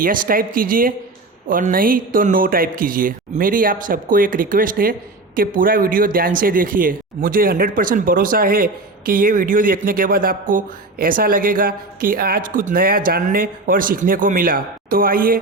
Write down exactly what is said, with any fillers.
Yes type कीजिए और नहीं तो नो टाइप कीजिए। मेरी आप सबको एक रिक्वेस्ट है कि पूरा वीडियो ध्यान से देखिए। मुझे हंड्रेड परसेंट भरोसा है कि ये वीडियो देखने के बाद आपको ऐसा लगेगा कि आज कुछ नया जानने और सीखने को मिला। तो आइए